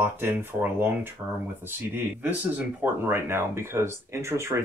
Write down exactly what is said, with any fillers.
locked in for a long term with a C D. This is important right now because interest rates